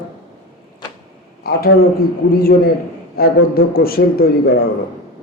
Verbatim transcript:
আঠারো কি কুড়ি জনের এক অধ্যক্ষ সেল তৈরি করা হলো।